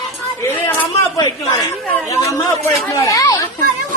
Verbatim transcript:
எங்க அம்மா போயிட்டு வரேன் எங்க அம்மா போயிட்டு வரேன்